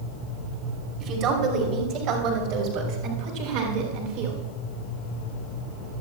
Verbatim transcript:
If you don't believe me, take out one of those books and put your hand in and feel.